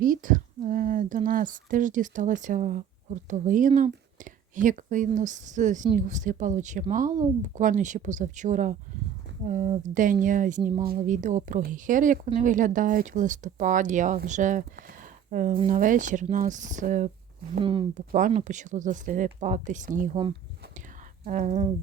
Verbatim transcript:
обід до нас теж дісталася хуртовина. Як видно, снігу всипало чимало. Буквально ще позавчора в день я знімала відео про гейхери, як вони виглядають в листопаді, а вже на вечір у нас ну, буквально почало засипати снігом.